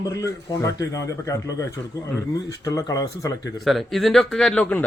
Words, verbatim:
നമ്പറിൽ കോൺടാക്ട് ചെയ്താൽ മതി. അപ്പോൾ കാറ്റലോഗ് അയച്ചു കൊടുക്കും. അവരിന്ന് ഇഷ്ടമുള്ള കളേഴ്സ് സെലക്ട് ചെയ്തിട്ട് ഇതിന്റെ ഒക്കെ കാറ്റലോഗ് ഉണ്ട്.